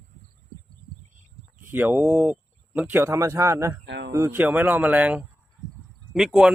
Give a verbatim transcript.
เขียวมันเขียวธรรมชาตินะคือเขียวไม่ล่อแมลงมีกวน